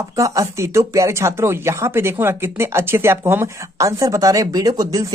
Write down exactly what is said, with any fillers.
आपका अस्तित्व। तो प्यारे छात्रों यहाँ पे देखो ना कितने अच्छे से आपको हम आंसर बता रहे हैं। वीडियो को दिल से